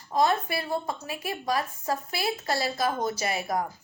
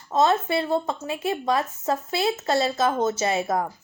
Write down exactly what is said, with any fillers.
और फिर वो पकने के बाद सफ़ेद कलर का हो जाएगा।